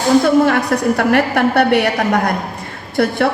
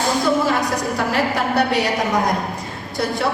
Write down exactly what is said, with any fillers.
untuk mengakses internet tanpa biaya tambahan. Cocok